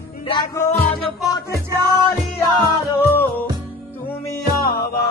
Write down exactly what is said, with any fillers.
দেখো আজ পথ চালিয়ে আলো তুমি আবার